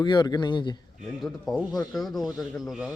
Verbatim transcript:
ਕੀ ਹੋਰ ਕਿ ਨਹੀਂ ਜੀ? ਨਹੀਂ ਦੁੱਧ ਪਾਉ ਫਰਕ ਦੋ ਤਿੰਨ ਕਿਲੋ ਦਾ।